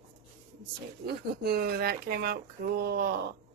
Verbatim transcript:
Say, ooh, that came out cool.